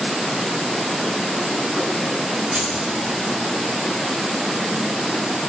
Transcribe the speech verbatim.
(no speech)